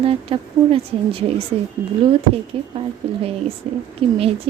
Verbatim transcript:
কালারটা পুরো চেঞ্জ হয়ে গেছে, ব্লু থেকে পার্পল হয়ে গেছে, কি ম্যাজিক।